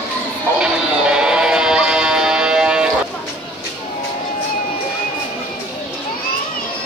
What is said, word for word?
(no speech)